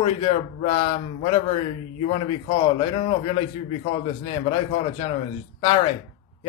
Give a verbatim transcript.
There, um, whatever you want to be called. I don't know if you like to be called this name, but I call it Genovese. Barry.